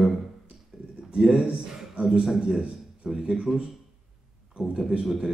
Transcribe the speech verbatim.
Dièse, un, deux, cinq dièse. Ça vous dit quelque chose? Quand vous tapez sur le téléphone.